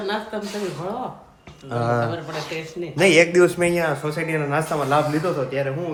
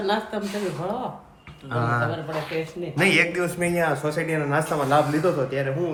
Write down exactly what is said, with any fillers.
નાસ્તામાં તમે ભણો ખબર પડે ટેસ્ટ નહીં. એક દિવસ મેં અહીંયા સોસાયટીના નાસ્તામાં લાભ લીધો હતો ત્યારે હું